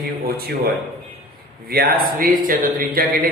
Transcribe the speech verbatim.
ઓછી હોય. વ્યાસ વીસ છે તો ત્રિજ્યા કેટલી